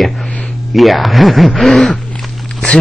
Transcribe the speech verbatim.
Yeah.